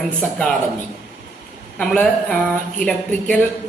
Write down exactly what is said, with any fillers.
Science academy. നമ്മൾ electrical